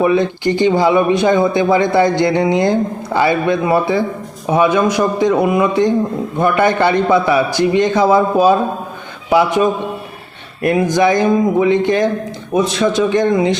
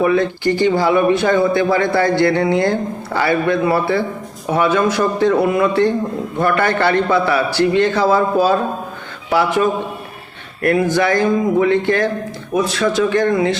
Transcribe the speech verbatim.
করলে কি কি ভালো বিষয় হতে পারে তাই জেনে নিয়ে আয়ুর্বেদ মতে হজম শক্তির উন্নতি ঘটায় কারি পাতা। চিবিয়ে খাওয়ার পর পাচক এনজাইমগুলিকে উৎসেচকের